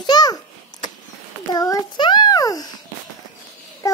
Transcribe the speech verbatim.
dosa dosa